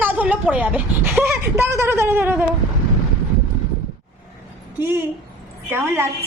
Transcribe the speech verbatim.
না ধরলে পড়ে যাবে। দাঁড়ো দাঁড়ো দাঁড়ো দাঁড়ো দাঁড়ো কি কেমন লাগছে?